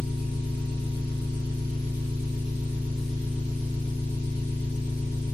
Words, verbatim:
(no speech)